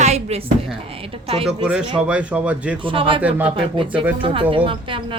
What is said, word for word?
টাই bracelet, হ্যাঁ এটা টাই ছোট করে সবাই সবার যে কোনো হাতের মাপে পড়তে পারে, ছোট হোক